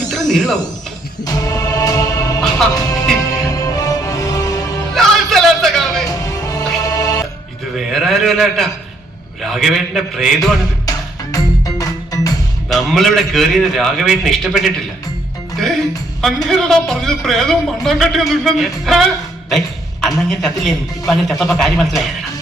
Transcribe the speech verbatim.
ഇത്ര നീളവും ഇത് വേറെ ആരുമല്ല ഏട്ടാ, രാഘവേട്ടന്റെ പ്രേതമാണിത്. നമ്മളിവിടെ കേറിയത് രാഘവേട്ടന് ഇഷ്ടപ്പെട്ടിട്ടില്ല. പറഞ്ഞത് പ്രേതവും മണ്ണാൻ കട്ടിയൊന്നും അന്നങ്ങനെ ചത്തില്ലേ, ഇപ്പൊ അങ്ങനെ ചത്തപ്പോ കാര്യം മനസ്സിലായി.